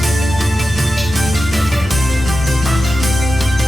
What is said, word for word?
(no speech)